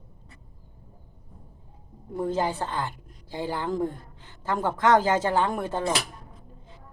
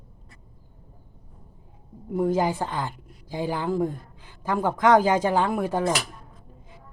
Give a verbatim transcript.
มือยายสะอาดยายล้างมือทำกับข้าวยายจะล้างมือตลอด